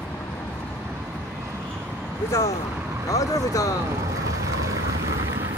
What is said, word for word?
非常，高点非常。